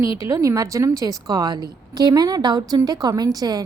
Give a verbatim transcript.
నీటిలో నిమజ్జనం చేసుకోవాలి. ఏమైనా డౌట్స్ ఉంటే కామెంట్ చేయండి.